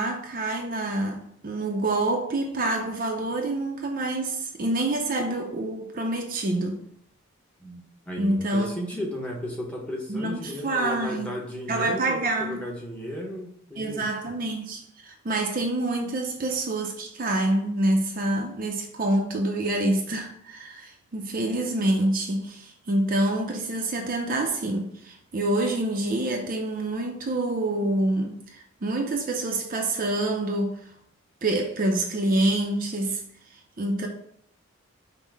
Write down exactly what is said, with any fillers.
cai na, no golpe, paga o valor e nunca mais, e nem recebe o prometido. Aí não faz Então, sentido, né? A pessoa tá precisando de não dinheiro, ela vai dar faz. Ela vai dinheiro para pagar. jogar dinheiro e Exatamente. Mas tem muitas pessoas que caem nessa, nesse conto do vigarista, infelizmente. Então, precisa se atentar sim. E hoje em dia tem muito, muitas pessoas se passando pe- pelos clientes. Então,